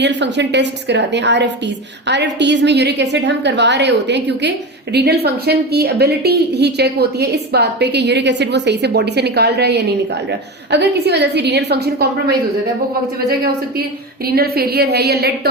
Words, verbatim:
Renal function test कराते हैं, R F Ts. R F Ts में यूरिक एसिड हम करवा रहे होते हैं क्योंकि रीनल फंक्शन की एबिलिटी ही चेक होती है इस बात पे कि यूरिक एसिड वो सही से बॉडी से निकाल रहा है या नहीं निकाल रहा। अगर किसी वजह से रीनल फंक्शन कॉम्प्रोमाइज हो जाता है, वो वजह क्या हो सकती है, रीनल फेलियर है या लेड